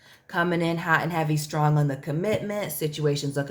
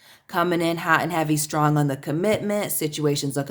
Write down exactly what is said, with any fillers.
Coming in hot and heavy, strong on the commitment, situations of